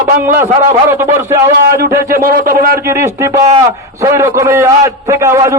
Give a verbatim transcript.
বাংলা সারা ভারতবর্ষে আওয়াজ উঠেছে মমতা ব্যানার্জির ইস্তিফা, সেই রকমই আজ থেকে আওয়াজ